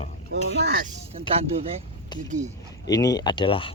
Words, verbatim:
Mas, tentang dulu Iki. Ini adalah